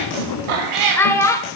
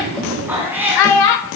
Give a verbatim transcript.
Ayah.